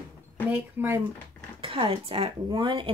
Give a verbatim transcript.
make my cuts at one and